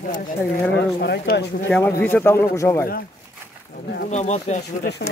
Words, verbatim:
আমার ভিসে তো সবাই